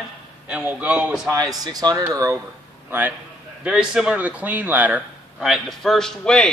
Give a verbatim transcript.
and will go as high as six hundred or over, right? Very similar to the clean ladder, right? The first wave